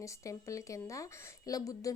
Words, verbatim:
temple కింద ఇలా బుద్ధుని